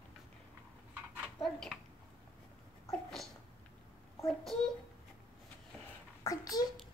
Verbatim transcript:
こっちこっちこっちこっち